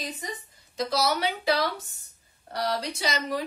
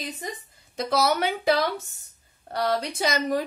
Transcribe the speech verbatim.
cases, the common terms uh, which I am going